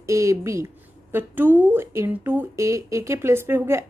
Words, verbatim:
A B, तो two into ए, ए के place पे हो गया